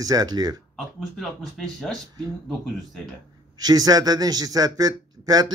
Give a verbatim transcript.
şeşet lir. altmış bir altmış beş yaş bin dokuz yüz TL. şeşet edin şeşet pet